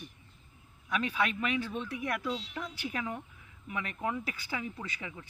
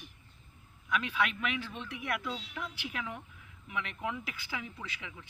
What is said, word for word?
আমি five minds বলতে গিয়ে এত টানছি কেন, মানে কনটেক্সটটা আমি পরিষ্কার করছি।